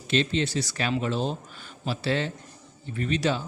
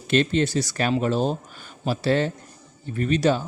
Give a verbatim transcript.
K P S C ಸ್ಕ್ಯಾಮ್ಗಳು ಮತ್ತು ವಿವಿಧ